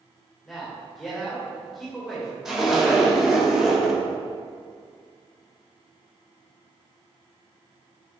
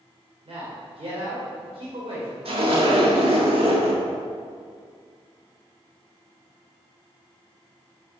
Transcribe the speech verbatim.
Now, get out and keep away from me.